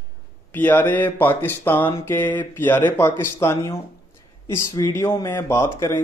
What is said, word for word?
प्यारे पाकिस्तान के प्यारे पाकिस्तानियों, इस वीडियो में बात करेंगे